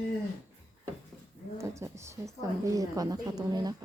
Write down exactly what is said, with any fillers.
ก็จะเช็ดสำลีก่อนนะคะตรงนี้นะคะ